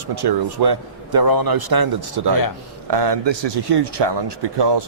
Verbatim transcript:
materials where there are no standards today. Yeah. And this is a huge challenge because